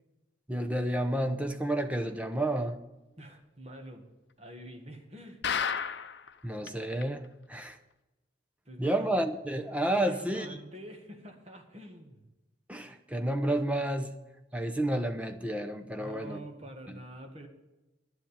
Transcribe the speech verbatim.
Y el de diamantes, ¿cómo era que se llamaba? Mano, adivine. No sé. Pues diamante. Diamante. Ah, sí. Diamante. ¿Qué nombres más? Ahí sí no le metieron, pero bueno. No, para nada, pero